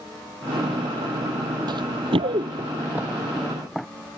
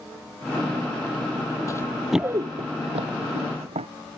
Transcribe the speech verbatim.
(no speech)